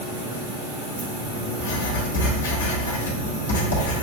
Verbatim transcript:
(no speech)